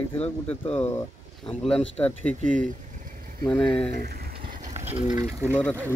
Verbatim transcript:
गोटे तो आम्बुलांसटा ठीक माने पुलर